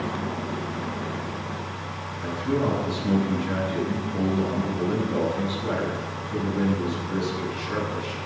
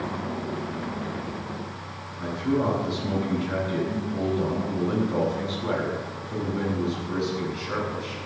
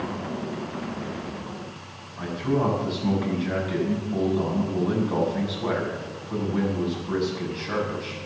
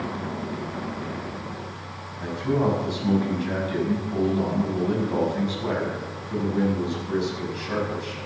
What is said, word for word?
I threw off the smoking jacket and pulled on the woollen golfing sweater, for the wind was brisk and sharpish.